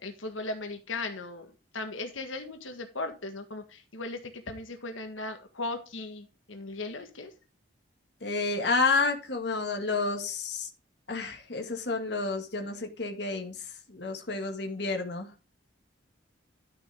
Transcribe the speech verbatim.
el fútbol americano. También, es que hay muchos deportes, ¿no? Como igual este que también se juega en la- hockey, en el hielo, ¿es que es? Eh, ah, como los... ah, esos son los, yo no sé qué games, los juegos de invierno.